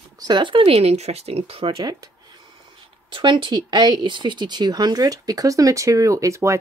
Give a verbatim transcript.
So that's going to be an interesting project. twenty-eight is fifty-two hundred. Because the material is wide